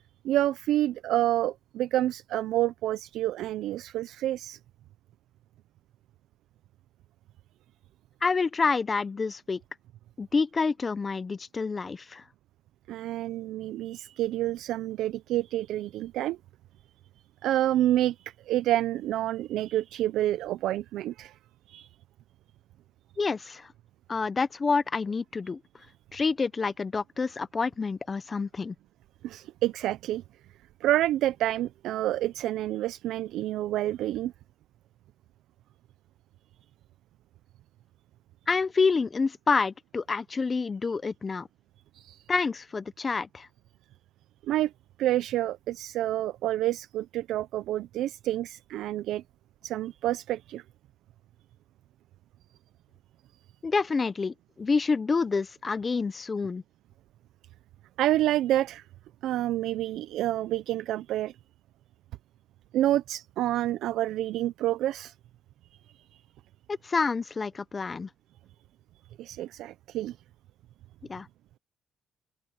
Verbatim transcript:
Your feed uh, becomes a more positive and useful space. I will try that this week. Declutter my digital life. And maybe schedule some dedicated reading time. Uh, make it a non negotiable appointment. Yes, uh, that's what I need to do. Treat it like a doctor's appointment or something. Exactly. Product the time, uh, it's an investment in your well being. I am feeling inspired to actually do it now. Thanks for the chat. My pleasure. It's uh, always good to talk about these things and get some perspective. Definitely, we should do this again soon. I would like that. Uh, maybe uh, we can compare notes on our reading progress. It sounds like a plan. Yes, exactly. Yeah.